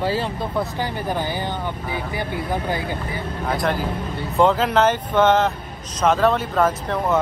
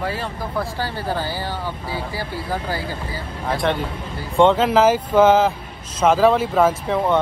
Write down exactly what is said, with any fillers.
भाई हम तो फर्स्ट टाइम इधर आए हैं, अब देखते हैं पिज़्ज़ा ट्राई करते हैं। अच्छा जी, फॉर्क एंड नाइफ शादरा वाली ब्रांच पे